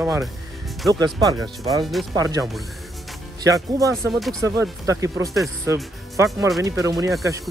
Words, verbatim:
mare. Nu că sparg ceva, le sparg geamurile. Și acum să mă duc să văd dacă e prostesc, să fac cum ar veni pe România ca și cu